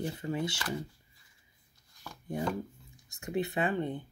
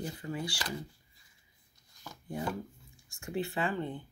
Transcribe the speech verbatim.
the affirmation. Yeah, this could be family.